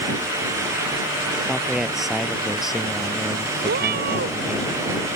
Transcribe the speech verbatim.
Walkway at the side of the cinema room, the kind of